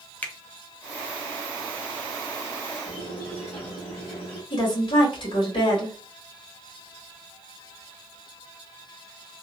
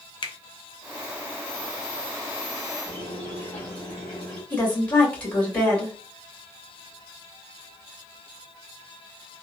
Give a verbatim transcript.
He doesn't like to go to bed.